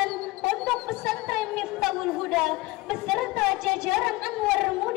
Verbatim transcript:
Pondok Pesantren Miftahul Huda beserta jajaran Anwar Muda